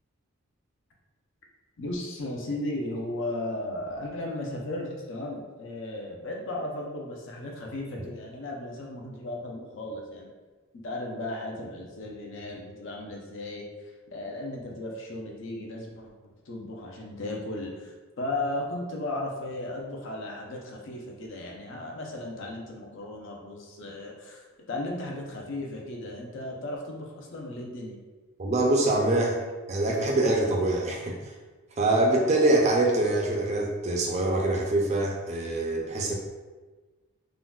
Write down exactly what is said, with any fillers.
بص يا سيدي، هو انا لما سافرت تمام آه، بقيت بعرف اطبخ بس حاجات خفيفه كده يعني. انا قبل ما اسافر ما كنتش بعرف اطبخ خالص يعني. انت عارف بقى حياه العزاب هناك بتبقى عامله ازاي. آه، لان انت بتبقى في الشغل تيجي لازم تطبخ عشان تاكل. فكنت بعرف ايه اطبخ على حاجات خفيفه كده يعني. آه، مثلا اتعلمت المكرونه الرز. آه، اتعلمت حاجات خفيفه كده. انت بتعرف تطبخ اصلا ولا ايه الدنيا؟ والله بص يا عماه، انا بحب الاكل طبيعي. فبالتالي اتعلمت شويه اكلات صغيره كده خفيفه، آه، بحيث